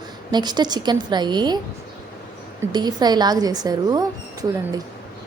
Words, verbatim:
Next chicken fry deep fry లాగా చేశారు చూడండి.